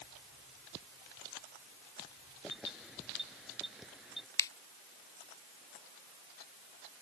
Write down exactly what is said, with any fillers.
(no speech)